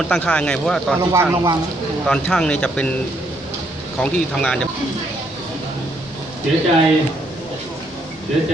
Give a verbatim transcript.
ตั้งค่าไงเพราะว่าตอนที่ช่างตอนช่างเนี่ยจะเป็นของที่ทำงานจะเสียใจเสียใจ